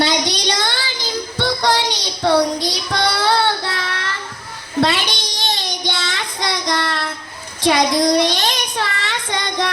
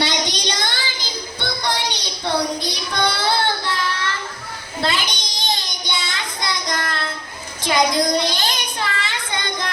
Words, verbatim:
పదిలో నింపుకొని పొంగిపోగా బడియే ధ్యాసగా చదువే